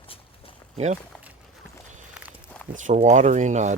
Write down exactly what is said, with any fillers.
Yeah. It's for watering uh,